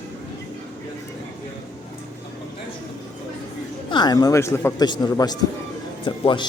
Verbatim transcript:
А, і ми вийшли фактично, вже бачите, це площа.